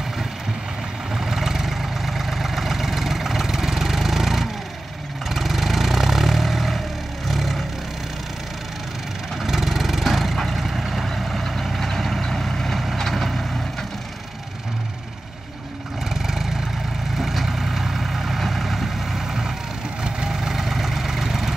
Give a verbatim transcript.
(no speech)